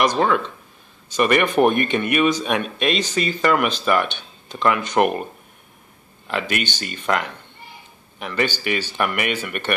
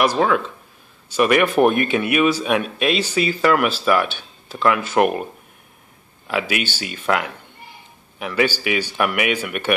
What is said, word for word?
does work. So therefore you can use an A C thermostat to control a D C fan. And this is amazing because